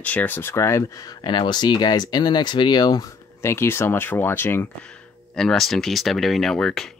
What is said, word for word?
share, subscribe, and I will see you guys in the next video. Thank you so much for watching, and rest in peace, W W E Network.